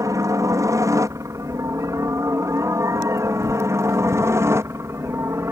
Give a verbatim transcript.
(no speech)